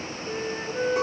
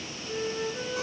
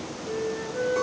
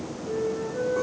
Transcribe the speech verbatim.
(no speech)